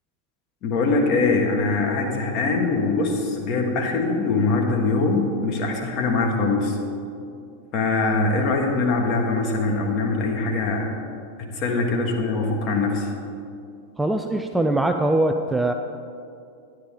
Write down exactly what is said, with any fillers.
بقول لك ايه، انا قاعد زهقان وبص جايب اخري، والنهارده اليوم مش احسن حاجه معايا خالص. فايه رايك نلعب لعبه مثلا او نعمل اي حاجه اتسلى كده شويه وافك عن نفسي؟ خلاص قشطة، أنا معاك أهوت.